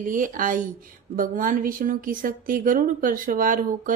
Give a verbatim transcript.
लिए आई। भगवान विष्णु की शक्ति गरुड़ पर सवार होकर